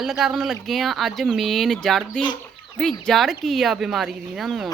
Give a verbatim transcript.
ਗੱਲ ਕਰਨ ਲੱਗੇ ਆ ਅੱਜ ਮੇਨ ਜੜ ਦੀ ਵੀ ਜੜ ਕੀ ਆ ਬਿਮਾਰੀ ਦੀ ਇਹਨਾਂ ਨੂੰ